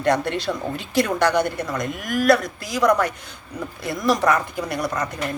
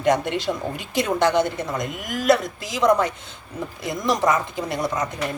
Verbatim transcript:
ഒരു അന്തരീക്ഷം ഒരിക്കലും ഉണ്ടാകാതിരിക്കാൻ നമ്മളെല്ലാവരും തീവ്രമായി എന്നും പ്രാർത്ഥിക്കുമ്പോൾ നിങ്ങൾ പ്രാർത്ഥിക്കണം.